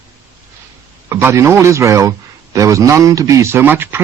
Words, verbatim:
But in all Israel there was none to be so much praised